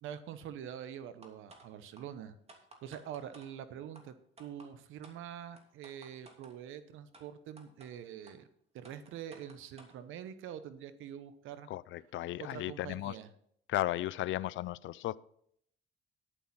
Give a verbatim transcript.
una vez consolidado, de llevarlo a, a Barcelona. Entonces, ahora, la pregunta, ¿tu firma eh, provee transporte eh, terrestre en Centroamérica o tendría que yo buscar Correcto, ahí, otra ahí tenemos, compañía? claro, ahí usaríamos a nuestros socios.